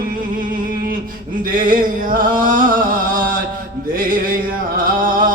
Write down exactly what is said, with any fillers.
ദയാ ദയാ